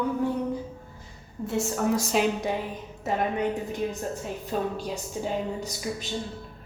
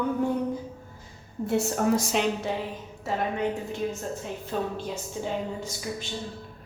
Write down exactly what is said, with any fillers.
filming this on the same day that I made the videos that say filmed yesterday in the description.